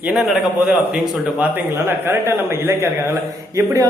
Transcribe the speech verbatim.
என்ன நடக்க போகுது அப்படின்னு சொல்லிட்டு பாத்தீங்கன்னா கரெக்டா நம்ம இலக்கியா இருக்காங்கல்ல, எப்படியா